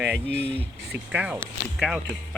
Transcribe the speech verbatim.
แปดยี่สิบเก้าสิบเก้าจุดแปด